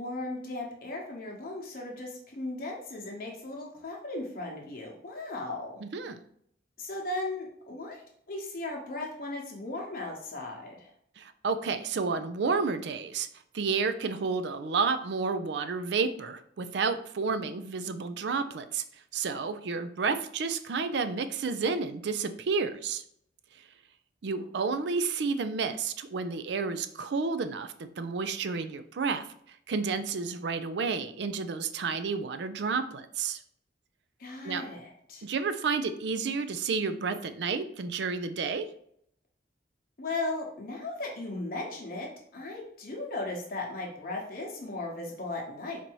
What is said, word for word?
Warm, damp air from your lungs sort of just condenses and makes a little cloud in front of you. Wow. Mm-hmm. So then, why do we see our breath when it's warm outside? Okay, so on warmer days, the air can hold a lot more water vapor without forming visible droplets. So your breath just kind of mixes in and disappears. You only see the mist when the air is cold enough that the moisture in your breath condenses right away into those tiny water droplets. Got now, it. Did you ever find it easier to see your breath at night than during the day? Well, now that you mention it, I do notice that my breath is more visible at night